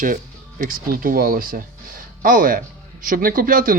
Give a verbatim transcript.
ще експлуатувалося. Але, щоб не купляти